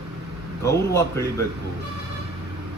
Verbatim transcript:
ಗೌರವ ಕಳಿಬೇಕು.